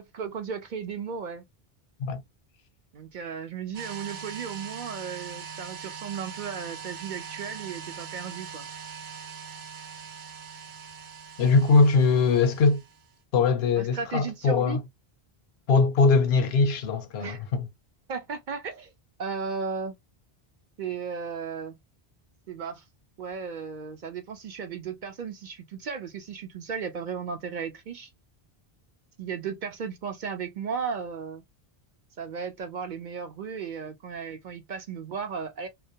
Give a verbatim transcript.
quand tu vas créer des mots, ouais. Ouais. Donc euh, je me dis, euh, Monopoly, au moins, euh, ça, tu ressembles un peu à ta vie actuelle et t'es pas perdu, quoi. Et du coup, tu, est-ce que tu aurais des, Ma des stratégie strates de pour, euh, survie? pour, pour devenir riche dans ce cas-là? Euh, c'est, euh, c'est bah, ouais, euh, ça dépend si je suis avec d'autres personnes ou si je suis toute seule, parce que si je suis toute seule, il n'y a pas vraiment d'intérêt à être riche. S'il y a d'autres personnes qui pensaient avec moi, euh, ça va être avoir les meilleures rues et euh, quand, quand ils passent me voir, euh, allez,